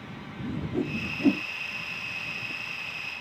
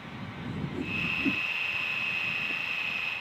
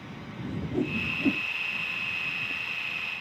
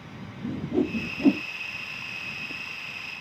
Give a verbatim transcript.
(no speech)